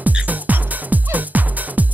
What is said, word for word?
(no speech)